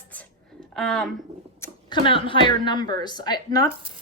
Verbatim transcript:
um, come out in higher numbers. I not